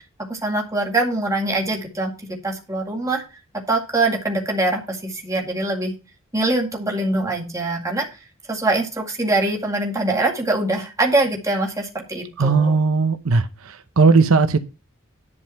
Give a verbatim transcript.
Aku sama keluarga mengurangi aja gitu aktivitas keluar rumah atau ke dekat-dekat daerah pesisir. Jadi lebih milih untuk berlindung aja. Karena sesuai instruksi dari pemerintah daerah juga udah ada gitu ya Mas ya, seperti itu. Oh, nah kalau di saat sit